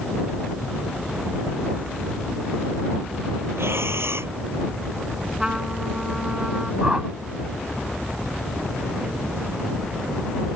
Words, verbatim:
(no speech)